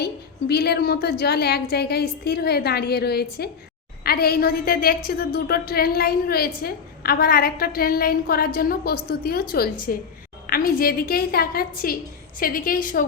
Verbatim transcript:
বিলের মতো জল এক জায়গায় স্থির হয়ে দাঁড়িয়ে রয়েছে। আর এই নদীতে দেখছি তো দুটো ট্রেন লাইন রয়েছে, আবার আরেকটা ট্রেন লাইন করার জন্য প্রস্তুতিও চলছে। আমি যেদিকেই তাকাচ্ছি সেদিকেই